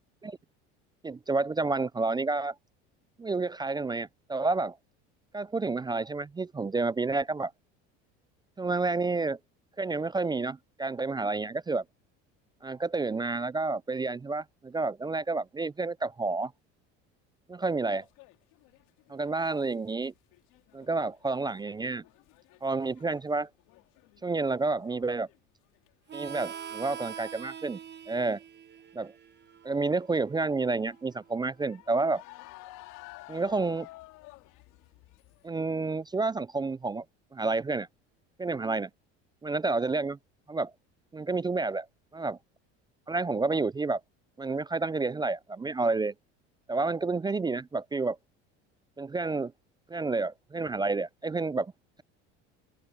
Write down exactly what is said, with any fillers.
กิจวัตรประจำวันของเรานี่ก็ไม่รู้จะคล้ายกันไหมอ่ะแต่ว่าแบบก็พูดถึงมหาลัยใช่ไหมที่ผมเจอมาปีแรกก็แบบช่วงแรกๆนี่เพื่อนยังไม่ค่อยมีเนาะการไปมหาลัยเงี้ยก็คือแบบอ่าก็ตื่นมาแล้วก็แบบไปเรียนใช่ปะแล้วก็แบบตั้งแรกก็แบบนี่เพื่อนก็กลับหอไม่ค่อยมีอะไรทำกันบ้านอะไรอย่างนี้แล้วก็แบบพอหลังๆอย่างเงี้ยพอมีเพื่อนใช่ปะช่วงเย็นเราก็แบบมีไปแบบมีแบบหรือว่าออกกำลังกายกันมากขึ้นเออแบบเออมีได้คุยกับเพื่อนมีอะไรเงี้ยมีสังคมมากขึ้นแต่ว่าแบบมันก็คงมันคิดว่าสังคมของมหาลัยเพื่อนเนี่ยเพื่อนในมหาลัยเนี่ยมันแล้วแต่เราจะเลือกเนาะเพราะแบบมันก็มีทุกแบบแหละว่าแบบตอนแรกผมก็ไปอยู่ที่แบบมันไม่ค่อยตั้งใจเรียนเท่าไหร่อ่ะแบบไม่เอาอะไรเลยแต่ว่ามันก็เป็นเพื่อนที่ดีนะแบบฟีลแบบเป็นเพื่อนเพื่อนเลยอ่ะเพื่อนมหาลัยเลยอะไอ้เพื่อนแบบ